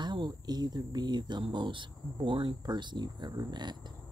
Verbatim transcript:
I will either be the most boring person you've ever met,